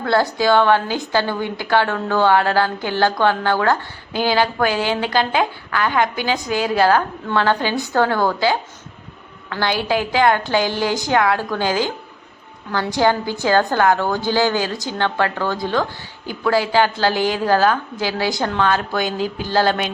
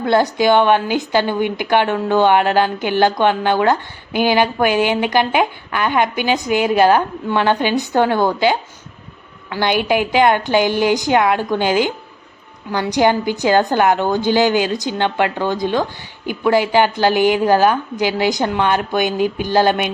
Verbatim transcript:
డబ్బులు వస్తాయో అవన్నీ ఇస్తాను, నువ్వు ఇంటికాడ ఉండు, ఆడడానికి వెళ్ళకు అన్నా కూడా నేను వినకపోయేది. ఎందుకంటే ఆ హ్యాపీనెస్ వేరు కదా మన ఫ్రెండ్స్తోని పోతే. నైట్ అయితే అట్లా వెళ్ళేసి ఆడుకునేది, మంచిగా అనిపించేది. అసలు ఆ రోజులే వేరు, చిన్నప్పటి రోజులు. ఇప్పుడైతే అట్లా లేదు కదా, జనరేషన్ మారిపోయింది, పిల్లల